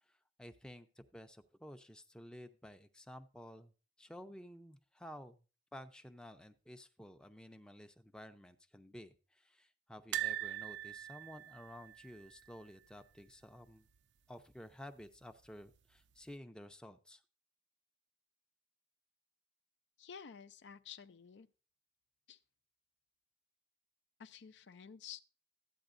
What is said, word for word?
I think the best approach is to lead by example, showing how functional and peaceful a minimalist environment can be. Have you ever noticed someone around you slowly adopting some of your habits after seeing the results? Yes, actually, a few friends.